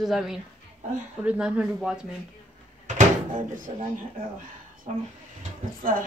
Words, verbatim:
What does that mean? Uh, what does nine hundred watts mean? Uh, just so nine hundred. Oh, some. It's the.